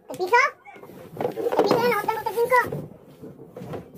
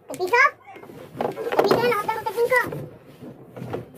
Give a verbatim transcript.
Tagpiso? Tagpiso na, nakapagod tagpiso.